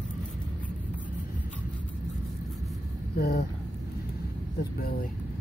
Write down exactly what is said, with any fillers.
Yeah, that's belly.